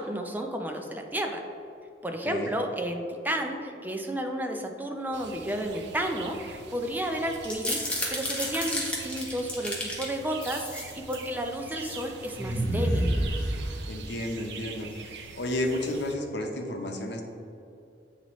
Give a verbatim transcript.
no son como los de la Tierra. Por Ok. ejemplo, en Titán, que es una luna de Saturno donde llueve metano, podría haber arcoíris, pero se verían distintos por el tipo de gotas y porque la luz del sol es más débil. Entiendo, entiendo. Oye, muchas gracias por esta información.